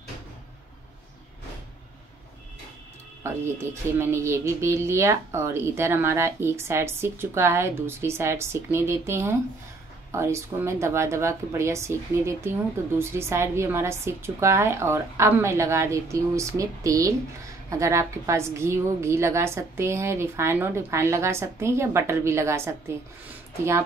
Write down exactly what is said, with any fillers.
और ये देखिए मैंने ये भी बेल लिया और इधर हमारा एक साइड सिक चुका है, दूसरी साइड सिकने देते हैं और इसको मैं दबा दबा के बढ़िया सेकने देती हूँ। तो दूसरी साइड भी हमारा सिक चुका है और अब मैं लगा देती हूँ इसमें तेल। अगर आपके पास घी हो घी लगा सकते हैं, रिफाइन हो रिफाइन लगा सकते हैं या बटर भी लगा सकते हैं। तो यहाँ